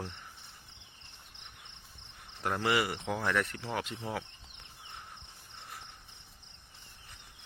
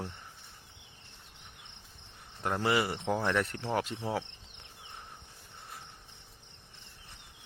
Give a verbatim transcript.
แต่ละมือขอให้ได้สิบหอบสิบหอบ